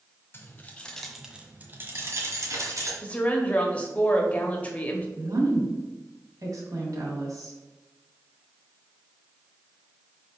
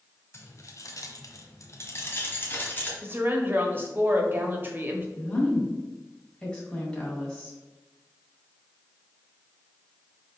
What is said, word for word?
To surrender on the score of gallantry imp "None!" exclaimed Alice.